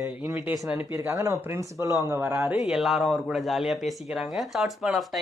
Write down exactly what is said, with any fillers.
Invitation அனுப்பியிருக்காங்க. நம்ம பிரின்சிபலும் அங்கே வராரு. எல்லாரும் அவர் கூட ஜாலியாக பேசிக்கிறாங்க. Short span of time